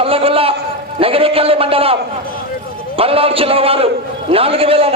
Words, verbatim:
నల్లగొల్ల నగరికల్లు మండలం పల్నాడు జిల్లా వారు నాలుగు వేల